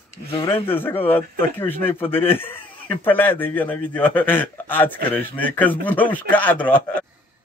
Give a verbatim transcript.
Supranti, sakau, tokių, žinai, padarė, paleidai vieną video atskirą, žinai, kas būna už kadro.